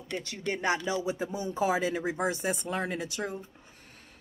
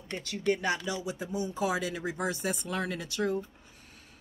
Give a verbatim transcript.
that you did not know with the moon card in the reverse. That's learning the truth.